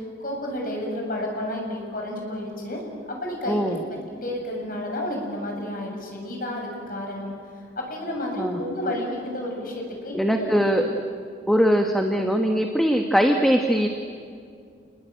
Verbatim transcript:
கோப்புகள் எழுதுற பழக்கம்லாம் இப்போ குறைஞ்சு போயிடுச்சு. அப்போ நீ ஓ! கைபேசி வச்சுக்கிட்டே இருக்கிறதுனால தான் உனக்கு இந்த மாதிரி ஆயிடுச்சு. நீ தான் அதுக்கு காரணம். அப்படிங்கிற மாதிரி ஆ. ரொம்ப வலி மிகுந்த ஒரு விஷயத்துக்கு எனக்கு ஒரு சந்தேகம். நீங்க எப்படி கைபேசி